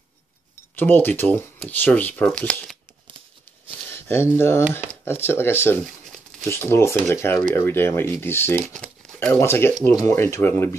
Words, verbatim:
It's a multi-tool. It serves its purpose. And uh, that's it. Like I said, just little things I carry every day on my E D C. And once I get a little more into it, I'm going to be